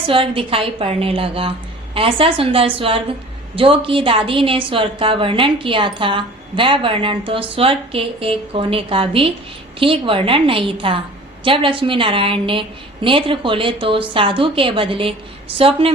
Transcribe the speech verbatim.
स्वर्ग दिखाई पड़ने लगा। ऐसा सुंदर स्वर्ग जो कि दादी ने स्वर्ग का वर्णन किया था, वह वर्णन तो स्वर्ग के एक कोने का भी ठीक वर्णन नहीं था। जब लक्ष्मी नारायण ने नेत्र खोले तो साधु के बदले स्वप्न